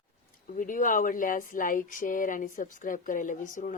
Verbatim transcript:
Video आवडल्यास like, share आणि subscribe करायला विसरू नका.